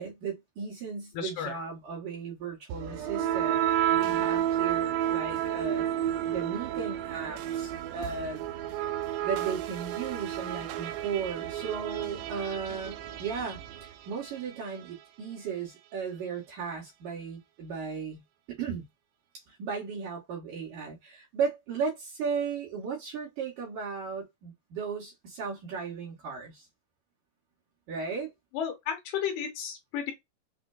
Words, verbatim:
it, it eases That's the correct. job of a virtual assistant. We have here like uh, the meeting apps uh, that they can use, unlike before. So uh, yeah, most of the time it eases uh, their task by by by the help of A I. But let's say, what's your take about those self-driving cars, right? Well, actually, it's pretty.